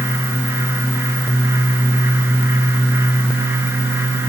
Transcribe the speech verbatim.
(no speech)